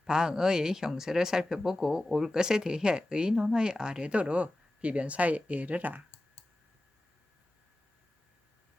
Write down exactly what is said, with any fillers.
방어의 형세를 살펴보고 올 것에 대해 의논하여 아뢰도록 비변사에 이르라.